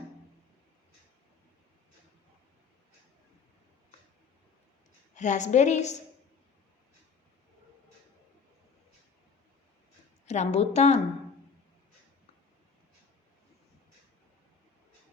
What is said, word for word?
raspberries, rambutan,